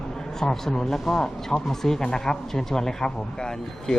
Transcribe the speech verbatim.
สนับสนุนแล้วก็ช็อปมาซื้อกันนะครับเชิญชวนเลยครับผมการ